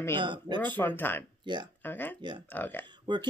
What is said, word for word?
I mean, uh, we're a fun year. time. Yeah. Okay? Yeah. Okay. We're